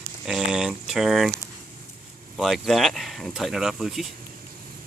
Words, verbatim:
and turn like that and tighten it up, Lukey.